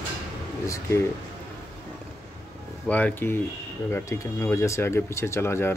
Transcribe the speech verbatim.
इसके वायर की वैरायटी की वजह से आगे पीछे चला जा रहा है।